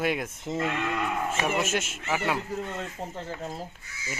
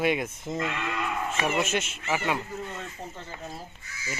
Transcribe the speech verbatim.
হয়ে গেছে সর্বশেষ আট নাম্বার পঞ্চাশ একান্ন।